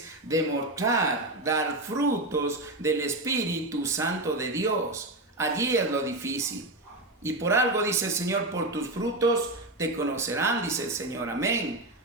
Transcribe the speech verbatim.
demostrar, dar frutos del Espíritu Santo de Dios. Allí es lo difícil. Y por algo dice el Señor, por tus frutos te conocerán, dice el Señor. Amén.